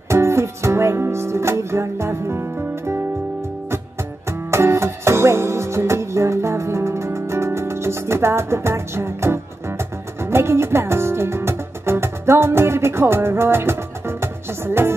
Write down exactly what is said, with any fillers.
Fifty ways to give your loving. Fifty ways to leave your loving. Just slip out the back check, making you plastic. Don't need to be coy, Roy. Just listen.